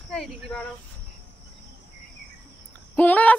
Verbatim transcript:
এইদিকে বাড়াও কুমড়ো গাছ